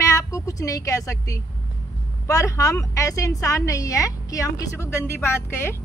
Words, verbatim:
मैं आपको कुछ नहीं कह सकती, पर हम ऐसे इंसान नहीं है कि हम किसी को गंदी बात कहे।